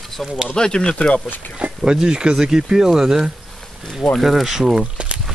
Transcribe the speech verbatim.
Самовар. Дайте мне тряпочки. Водичка закипела, да? Ваня. Хорошо.